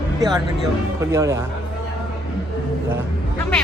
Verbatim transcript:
พี่ออนคนเดียวคนเดียวเลยเหรอเหรอ